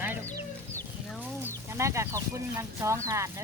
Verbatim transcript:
ได้ดูเดี๋ยวจังได้ก็ขอบคุณทั้งสองถาด